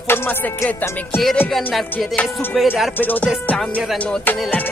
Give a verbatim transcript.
Forma secreta, me quiere ganar, quiere superar, pero de esta mierda no tiene la